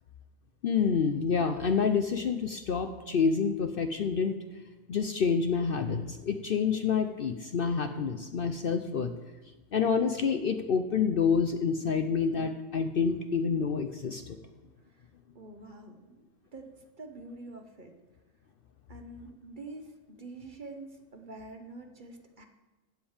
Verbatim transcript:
Hmm, yeah, and my decision to stop chasing perfection didn't just change my habits. It changed my peace, my happiness, my self worth. And honestly, it opened doors inside me that I didn't even know existed. Oh wow, that's the beauty of it. And these decisions were not just